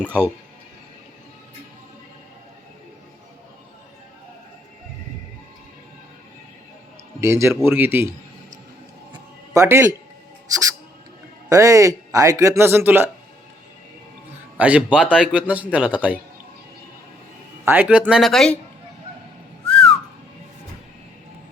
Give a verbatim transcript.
खाऊ. डेंजर पोरगी ती. पाटील अय ऐकू येत नसेल तुला, अजिबात ऐकू येत नसेल त्याला. आता काही ऐकू येत नाही ना काही.